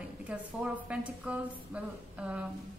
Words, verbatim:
Because Four of Pentacles, well, um,